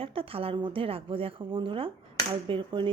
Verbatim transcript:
একটা থালার মধ্যে রাখবো। দেখো বন্ধুরা, আর বের করে